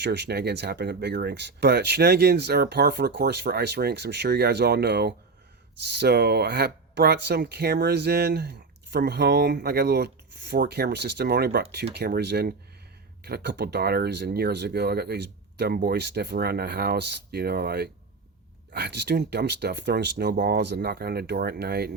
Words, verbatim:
sure shenanigans happen at bigger rinks. But shenanigans are par for the course for ice rinks. I'm sure you guys all know. So I have brought some cameras in from home. I got a little four camera system. I only brought two cameras in. Got a couple daughters, and years ago I got these dumb boys sniffing around the house, you know, like just doing dumb stuff, throwing snowballs and knocking on the door at night. And